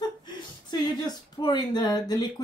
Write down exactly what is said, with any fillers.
So you're just pouring the, the liquid